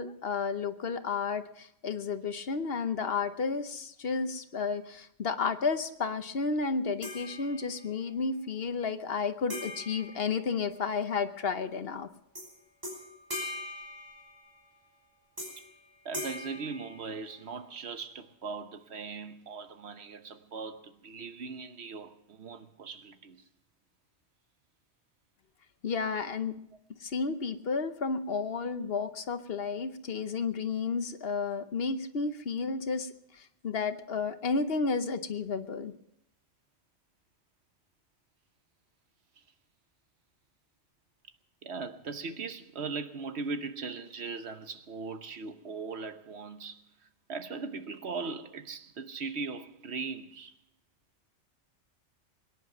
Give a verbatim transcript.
uh, local art exhibition, and the artist just uh, the artist's passion and dedication just made me feel like I could achieve anything if I had tried enough. That's exactly Mumbai. It's not just about the fame or the money, it's about the believing in the, your own possibilities. Yeah, and seeing people from all walks of life chasing dreams uh, makes me feel just that uh, anything is achievable. Yeah, the cities uh, like motivated challenges and the sports you all at once. That's why the people call it's the city of dreams.